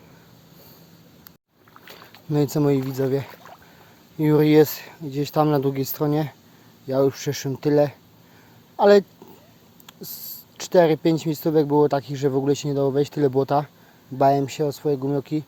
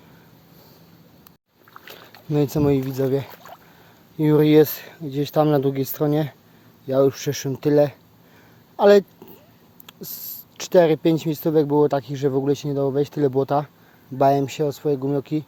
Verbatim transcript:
No i co, moi widzowie, Jur jest gdzieś tam na drugiej stronie. Ja już przeszłem tyle, ale cztery pięć miejscówek było takich, że w ogóle się nie dało wejść, tyle błota. Bałem się o swoje gumioki.